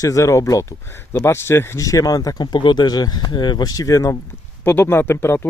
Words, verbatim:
Zero oblotu. Zobaczcie, dzisiaj mamy taką pogodę, że właściwie no, podobna temperatura